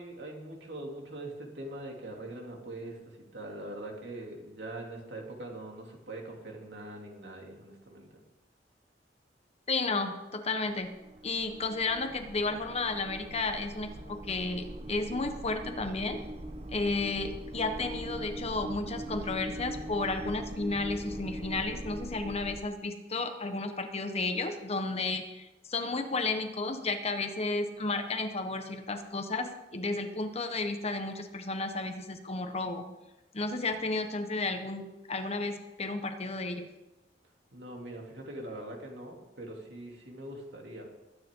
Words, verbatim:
Hay, hay mucho, mucho de este tema de que arreglan apuestas y tal. La verdad que ya en esta época no, no se puede confiar en nada ni en nadie, honestamente. Sí, no, totalmente. Y considerando que de igual forma el América es un equipo que es muy fuerte también eh, y ha tenido de hecho muchas controversias por algunas finales o semifinales. No sé si alguna vez has visto algunos partidos de ellos donde son muy polémicos ya que a veces marcan en favor ciertas cosas y desde el punto de vista de muchas personas a veces es como robo. No sé si has tenido chance de algún, alguna vez ver un partido de ellos. No, mira, fíjate que la verdad que no, pero sí, sí me gustaría.